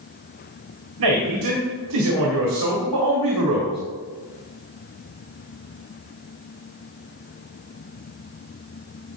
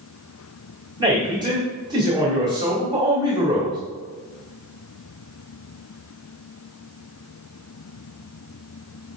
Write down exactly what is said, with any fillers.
Nee, bitte, diese audio is so for rigorous.